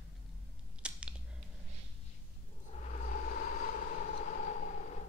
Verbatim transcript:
(no speech)